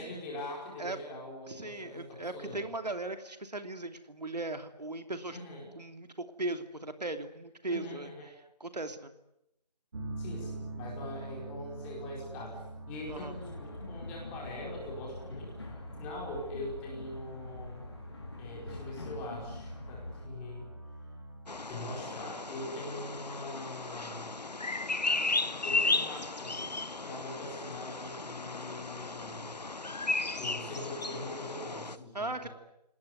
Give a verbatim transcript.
série pirata e é, geral, sim, é, é porque tem uma galera que se especializa em, tipo, mulher ou em pessoas uhum. com muito pouco peso por conta da pele, ou com muito peso, uhum. né? Acontece, né? Sim, sim, mas não, é, não sei qual é esse caso. E aí, uhum. um de aquarela que eu gosto muito. Não, eu tenho. É, deixa eu ver se eu acho. Pra te, te mostrar. Eu tenho uma. Eu tenho uma ação para uma personagem do segundo filme. Ah, que.